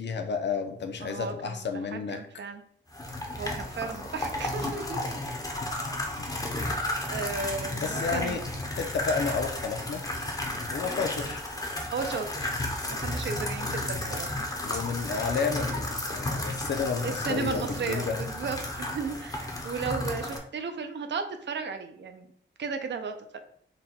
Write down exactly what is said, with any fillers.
فيها بقى وأنت مش عايزها اه تبقى كانت أحسن بتضحكني منك. وبتاع، وكانت فعلا بتضحك. آه، بس يعني كانت اتفقنا أو اختلفنا ونقاشر. هو شاطر، محدش يقدر ينكر ده بصراحة. ومن أعلام السينما السينما المصرية المصرية بالظبط. ولو شفت له فيلم هتقعد تتفرج عليه، يعني كده كده هتقعد تتفرج.